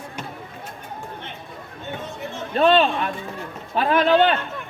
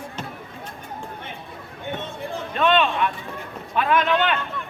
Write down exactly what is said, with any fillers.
Yo, para lawan.